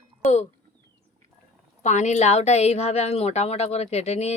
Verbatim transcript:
পানি লাউটা এইভাবে আমি মোটা মোটা করে কেটে নিয়ে